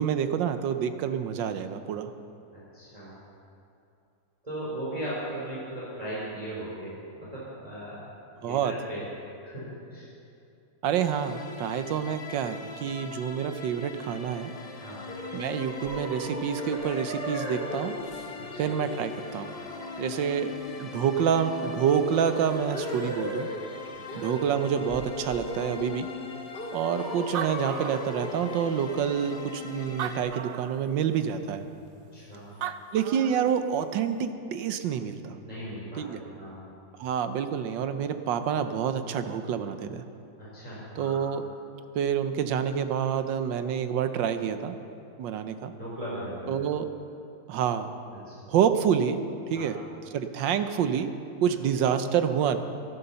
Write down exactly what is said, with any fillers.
में देखो ना तो देखकर भी मज़ा आ जाएगा पूरा। अच्छा। तो वो भी आपने कभी मतलब ट्राई किए होंगे मतलब अ, डिनर बहुत। पे अरे हाँ, ट्राई तो मैं क्या कि जो मेरा फ़ेवरेट खाना है, हाँ, मैं यूट्यूब में रेसिपीज़ के ऊपर रेसिपीज़ देखता हूँ, फिर मैं ट्राई करता हूँ। जैसे ढोकला ढोकला का मैं स्टोरी बोल दूँ, ढोकला मुझे बहुत अच्छा लगता है अभी भी। और कुछ मैं जहाँ पे रहता रहता हूँ तो लोकल कुछ मिठाई की दुकानों में मिल भी जाता है। अच्छा, लेकिन यार वो ऑथेंटिक टेस्ट नहीं मिलता, नहीं मिल ठीक है? पाता है, हाँ। हाँ, बिल्कुल नहीं। और मेरे पापा ना बहुत अच्छा ढोकला बनाते थे। अच्छा, तो फिर उनके जाने के बाद मैंने एक बार ट्राई किया था बनाने का। ढोकला बनाया था। तो हाँ, अच्छा, होपफुली ठीक है, हाँ, सॉरी थैंकफुली कुछ डिज़ास्टर हुआ नहीं।